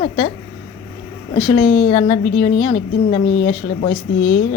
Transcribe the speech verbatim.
একটা আসলে রান্নার ভিডিও নিয়ে অনেক দিন আমি আসলে ভয়েস দিয়ে